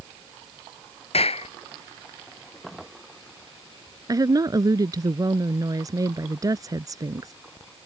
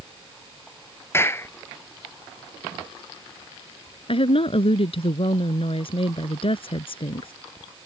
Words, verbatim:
I have not alluded to the well-known noise made by the Death's Head Sphinx.